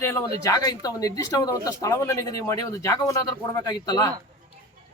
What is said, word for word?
ಎಲ್ಲ ಒಂದು ಜಾಗ ಇಂಥ ಒಂದು ನಿರ್ದಿಷ್ಟವಾದಂಥ ಸ್ಥಳವನ್ನು ನಿಗದಿ ಮಾಡಿ ಒಂದು ಜಾಗವನ್ನಾದರೂ ಕೊಡಬೇಕಾಗಿತ್ತಲ್ಲ.